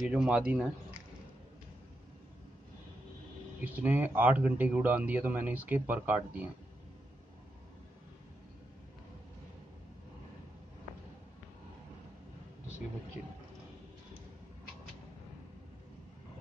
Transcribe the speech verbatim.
ये जो मादिन है इसने आठ घंटे की उड़ान दी है, तो मैंने इसके पर काट दिए हैं। बच्चे